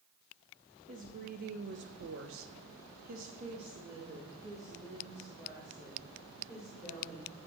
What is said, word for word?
His breathing was hoarse, his face livid, his limbs flaccid, his belly